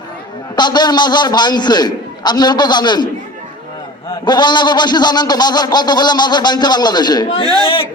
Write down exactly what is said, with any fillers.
তাদের মাজার ভাঙছে, আপনারা তো জানেন, গোপালনগরবাসী জানেন তো মাজার কতগুলো মাজার ভাঙছে বাংলাদেশে।